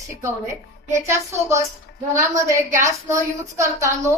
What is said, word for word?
शिकवले. याच्यासोबत घरामध्ये गॅस न यूज करता नो